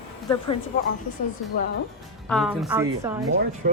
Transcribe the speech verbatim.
the principal office as well. Um, you can see outside. More